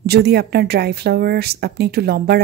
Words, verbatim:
যদি আপনার dry flowers আপনি একটু লম্বা